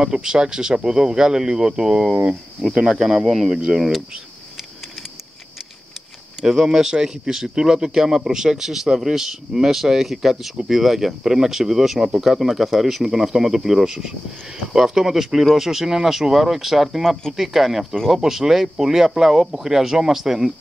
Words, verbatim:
Να το ψάξεις από εδώ, βγάλε λίγο το... ούτε ένα καναβόνο δεν ξέρω ρε. Εδώ μέσα έχει τη σιτούλα του και άμα προσέξεις θα βρεις μέσα έχει κάτι σκουπιδάκια. Πρέπει να ξεβιδώσουμε από κάτω να καθαρίσουμε τον αυτόματο πληρώσεως. Ο αυτόματος πληρώσεως είναι ένα σοβαρό εξάρτημα που τι κάνει αυτός. Όπως λέει πολύ απλά όπου χρειαζόμαστε